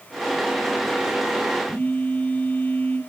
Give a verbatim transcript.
(no speech)